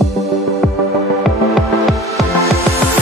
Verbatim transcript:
(no speech)